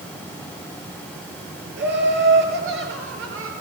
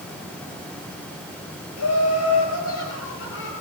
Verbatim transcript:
(no speech)